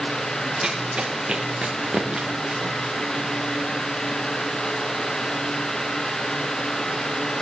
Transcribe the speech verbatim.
(no speech)